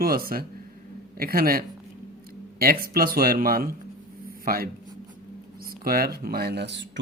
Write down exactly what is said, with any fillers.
two আছে, এখানে x plus Y এর মান ফাইভ স্কোয়ার মাইনাস টু